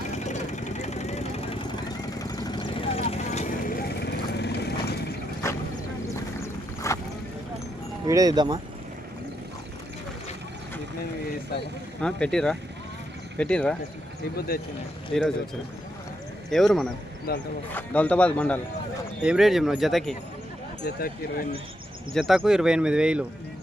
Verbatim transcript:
Video ఇద్దామా? పెట్టిరా పెట్టిరా ఈరోజు వచ్చింది. ఎవరు మన దౌలతాబాద్ మండలం. ఏం రేట్ చెప్పినావు జతకి? జతకి ఇరవై ఎనిమిది జతకు ఇరవై ఎనిమిది వేలు.